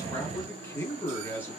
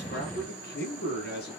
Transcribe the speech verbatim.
Probably the kingbird has a